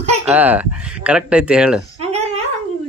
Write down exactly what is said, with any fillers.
ಹಾಂ ಕರೆಕ್ಟ್ ಐತಿ ಹೇಳು.